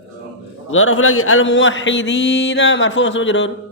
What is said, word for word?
Zarf lagi al-muwahhidina marfu' mansub majrur.